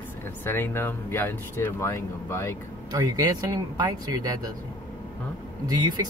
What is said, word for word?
and selling them. If you're interested in buying a bike. Oh, your dad's selling bikes or your dad does it? Huh? Do you fix